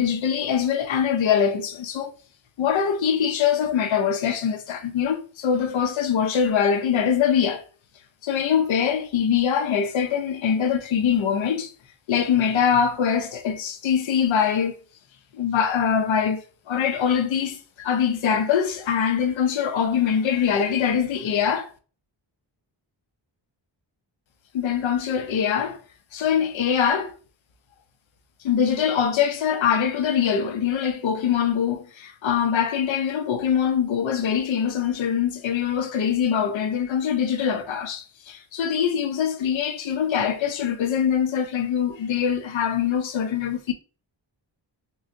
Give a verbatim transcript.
digitally as well and in real life as well. So, what are the key features of metaverse? Let's understand. You know, so the first is virtual reality, that is the V R. So when you wear V R headset and enter the three D environment like Meta Quest, H T C Vive, Vi- uh, Vive. All right, all of these are the examples, and then comes your augmented reality, that is the A R. Then comes your A R. So in A R, digital objects are added to the real world. You know, like Pokemon Go. Uh, back in time, you know, Pokemon Go was very famous among children. Everyone was crazy about it. Then comes your digital avatars. So these users create, you know, characters to represent themselves. Like you, they'll have, you know, certain type of